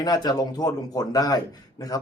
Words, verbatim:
น่าจะลงโทษลุงพลได้นะครับ